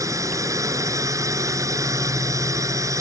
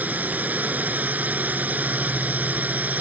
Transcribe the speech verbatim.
(no speech)